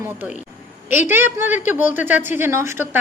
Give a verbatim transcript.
মতোই। এইটাই আপনাদেরকে বলতে চাচ্ছি যে নষ্ট